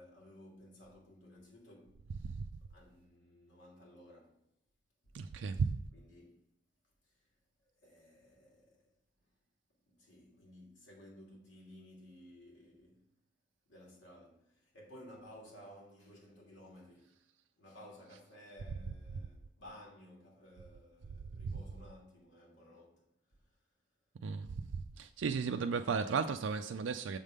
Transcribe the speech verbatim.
avevo pensato appunto innanzitutto a novanta all'ora. Ok. Quindi, eh, sì, quindi seguendo tutti i limiti della strada. E poi una pausa ogni duecento chilometri, una pausa caffè, bagno, caffè, riposo un attimo e eh, buonanotte. Mm. Sì, sì, si potrebbe fare. Tra l'altro stavo pensando adesso che